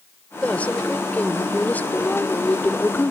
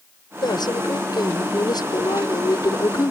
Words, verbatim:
Persone che tengono le scuole di